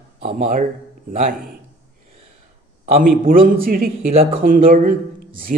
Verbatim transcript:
আমাৰ নাই। আমি বুৰঞ্জীৰ শিলাখণ্ডৰ